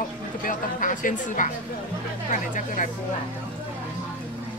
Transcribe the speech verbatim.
就不要动它，先吃吧。那你再过来剥啊。